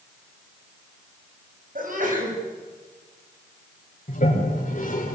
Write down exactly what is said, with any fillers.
(no speech)